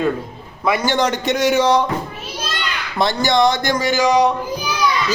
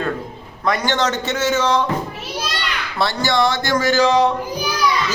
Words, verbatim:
മഞ്ഞ നടുക്കൽ വരുമോ? മഞ്ഞ ആദ്യം വരുമോ?